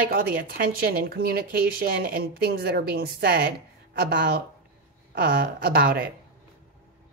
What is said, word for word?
like all the attention and communication and things that are being said about uh, about it.